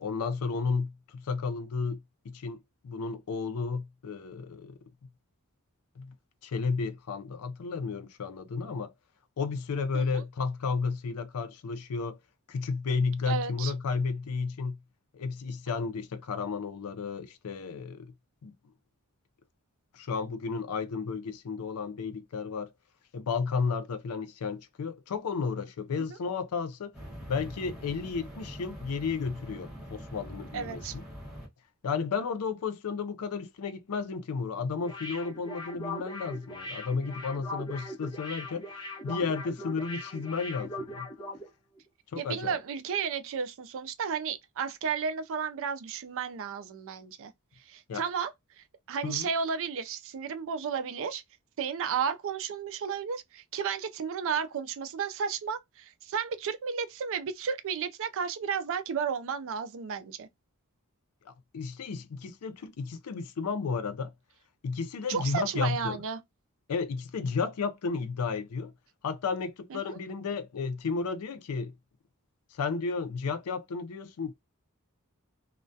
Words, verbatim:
Ondan sonra onun tutsak alındığı için bunun oğlu e, Çelebi Han'dı. Hatırlamıyorum şu an adını ama o bir süre böyle hı hı. taht kavgasıyla karşılaşıyor. Küçük beylikler evet. Timur'a kaybettiği için hepsi isyan ediyor. İşte Karamanoğulları, işte şu an bugünün Aydın bölgesinde olan beylikler var. Balkanlarda filan isyan çıkıyor. Çok onunla uğraşıyor. Beyazıt'ın o hatası belki elli yetmiş yıl geriye götürüyor Osmanlı mülkiyetini. Evet. Yani ben orada o pozisyonda bu kadar üstüne gitmezdim Timur'u. Adamın fili olup olmadığını bilmen lazım. Yani. Adama gidip anasını başısına söylerken bir yerde sınırını çizmen lazım. Çok ya acayip. Bilmiyorum, ülke yönetiyorsun sonuçta, hani askerlerini falan biraz düşünmen lazım bence. Ya. Tamam, hani Hı-hı. şey olabilir, sinirim bozulabilir. Seninle ağır konuşulmuş olabilir ki bence Timur'un ağır konuşması da saçma. Sen bir Türk milletisin ve bir Türk milletine karşı biraz daha kibar olman lazım bence. Ya işte ikisi de Türk, ikisi de Müslüman bu arada. İkisi de çok cihat saçma yaptı. Yani. Evet, ikisi de cihat yaptığını iddia ediyor. Hatta mektupların Hı-hı. birinde e, Timur'a diyor ki sen diyor cihat yaptığını diyorsun.